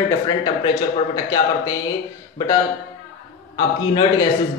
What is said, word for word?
different temperature पर बेटा क्या करते हैं बेटा आपकी इनर्ट गैसेस